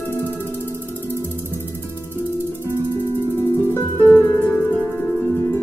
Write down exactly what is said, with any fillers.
(no speech)